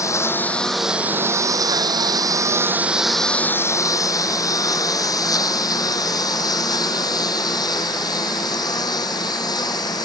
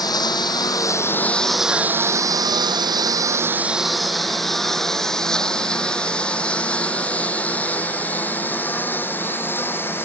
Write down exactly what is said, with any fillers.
(no speech)